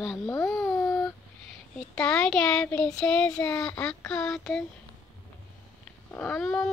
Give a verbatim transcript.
Vamos, Vitória, princesa, acorda. Vamos.